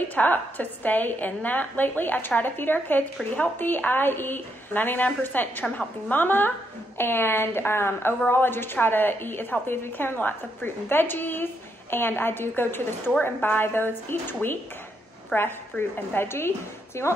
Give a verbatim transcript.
tough to stay in that lately. I try to feed our kids pretty healthy. I eat ninety-nine percent Trim Healthy Mama, and um, overall I just try to eat as healthy as we can, lots of fruit and veggies, and I do go to the store and buy those each week, fresh fruit and veggie. So you won't